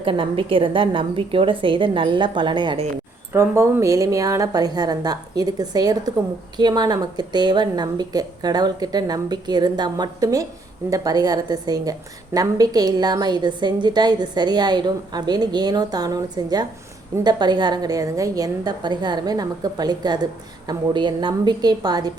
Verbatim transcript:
நம்பிக்கை இருந்தால் நம்பிக்கையோடு செய்து நல்ல பலனை அடையுங்க. ரொம்பவும் எளிமையான பரிகாரம் தான். இதுக்கு செய்கிறதுக்கு முக்கியமாக நமக்கு தேவை நம்பிக்கை. கடவுள்கிட்ட நம்பிக்கை இருந்தால் மட்டுமே இந்த பரிகாரத்தை செய்யுங்க. நம்பிக்கை இல்லாமல் இது செஞ்சுட்டா இது சரியாயிடும் அப்படின்னு ஏனோ தானோன்னு செஞ்சால் இந்த பரிகாரம் கிடையாதுங்க. எந்த பரிகாரமே நமக்கு பலிக்காது. நம்முடைய நம்பிக்கை பாதி